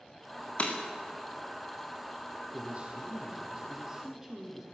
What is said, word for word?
It is really nice because spiritually